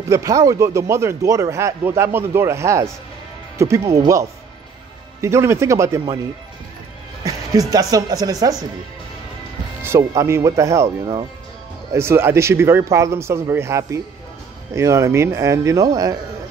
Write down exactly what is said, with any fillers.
The power the, the mother and daughter ha that mother and daughter has to people with wealth, they don't even think about their money because that's a, that's a necessity. So I mean, what the hell, you know? So they should be very proud of themselves and very happy. You know what I mean? And you know. Uh,